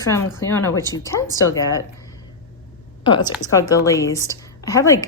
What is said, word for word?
From Clionadh, which you can still get. Oh, that's right, it's called Glazed. I have like